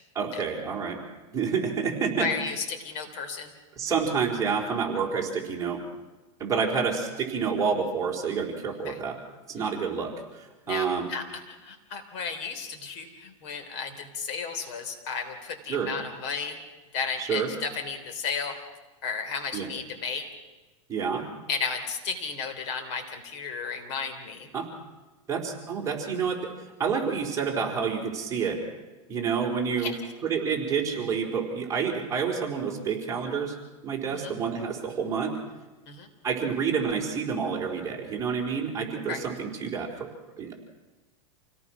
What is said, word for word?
Okay, alright. Why, are you a sticky note person? Sometimes, yeah, if I'm at work, I sticky note. But I've had a sticky note wall before, so you gotta be careful with Okay. that. It's not a good look. Now, Um I I I what I used to do when I did sales was I would put the amount Sure. of money that I and Sure. stuff I needed to sell or how much I Yeah. need to make Yeah. and I would sticky note it on my computer to remind me. Uh, that's oh, that's you know what? I like what you said about how you could see it, you know, when you Yes. put it in digitally, but y I I always have one of those big calendars on my desk, the Mhm. one that has the whole month. Mhm. I can read 'em and I see them all every day, you know what I mean? I think there's Right. something to that for yeah.